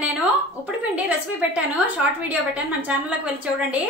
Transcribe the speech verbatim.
నేను ఉప్పుడు పిండి రెసిపీ పెట్టాను, షార్ట్ వీడియో పెట్టాను, మన ఛానల్లోకి వెళ్ళి చూడండి.